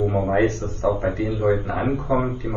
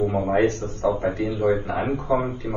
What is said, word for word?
wo man weiß, dass es auch bei den Leuten ankommt, die man